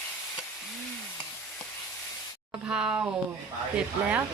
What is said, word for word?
กะเพราเสร็จแล้ว